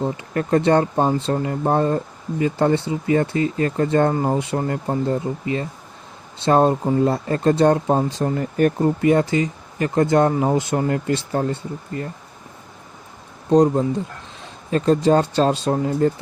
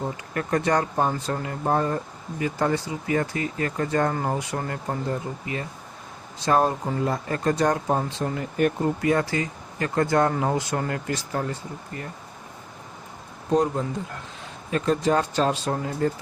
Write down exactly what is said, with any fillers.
એક હજાર પાંચસો ને બેતાલીસ રૂપિયાથી એક હજાર નવસો ને પંદર રૂપિયા। સાવરકુંડલા એક હજાર પાંચસો ને એક રૂપિયાથી એક હજાર નવસો ને પિસ્તાલીસ રૂપિયા। પોરબંદર એક હજાર ચારસો ને